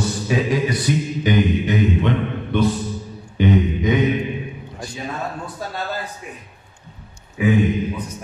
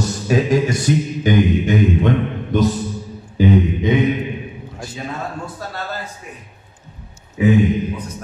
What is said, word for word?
Eh, eh, sí, ey, ey, bueno, dos, ey, ey. Ay, ya nada, no está nada, este. Ey.